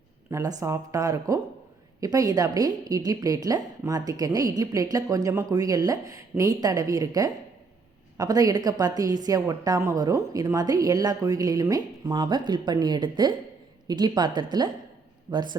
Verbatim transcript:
நல்லா சாஃப்டாக இருக்கும். இப்போ இதை அப்படியே இட்லி பிளேட்டில் மாற்றிக்கங்க. இட்லி பிளேட்டில் கொஞ்சமாக குழிகளில் நெய் தடவி இருக்க, அப்போ தான் எடுக்க பார்த்து ஈஸியாக ஒட்டாமல் வரும். இது மாதிரி எல்லா குழிகளிலுமே மாவை ஃபில் பண்ணி எடுத்து இட்லி பாத்திரத்தில் வரிசை